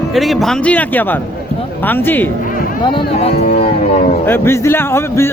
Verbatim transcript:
এটা কি ভাঞ্জি নাকি আবার ভাঞ্জি? না না না, বীজ দিলে হবে।